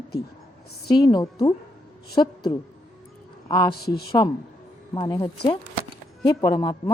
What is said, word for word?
শ্রীনতু শত্রু আশিসম, মানে হচ্ছে হে পরমাত্মা